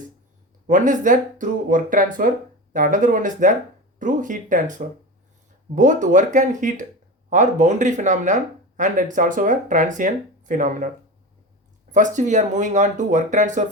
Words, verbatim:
One is that through work transfer, the another one is that through heat transfer. Both work and heat are boundary phenomenon, and it's also a transient phenomenon. First we are moving on to work transfer